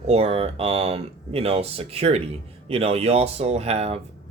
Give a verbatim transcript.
or um, you know, security. You know, you also have